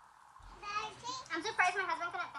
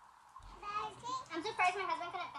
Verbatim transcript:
I'm surprised my husband couldn't